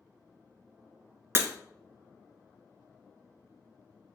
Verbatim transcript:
(no speech)